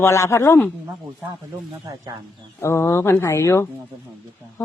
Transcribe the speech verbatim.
เวลาพัดลมมีมาบูชาพัดลมนะพระอาจารย์ครับเออเพิ่นให้อยู่เนี่ยเพิ่นให้อยู่ครับ